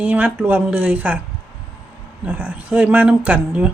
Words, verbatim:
นี่มัดรวมเลยค่ะนะคะเคยมาน้ำกันอยู่